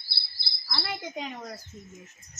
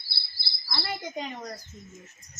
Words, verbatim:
અમે તો ત્રણ વર્ષ થઈ ગયા છે.